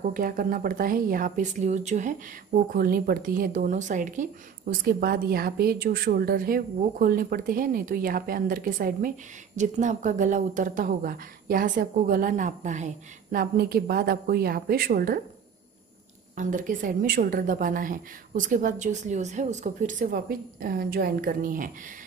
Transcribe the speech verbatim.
को क्या करना पड़ता है, यहाँ पे स्लीव्स जो है वो खोलनी पड़ती है दोनों साइड की। उसके बाद यहाँ पे जो शोल्डर है वो खोलने पड़ते हैं, नहीं तो यहाँ पे अंदर के साइड में जितना आपका गला उतरता होगा यहाँ से आपको गला नापना है। नापने के बाद आपको यहाँ पे शोल्डर अंदर के साइड में शोल्डर दबाना है। उसके बाद जो स्लीव्स है उसको फिर से वापस ज्वाइन करनी है।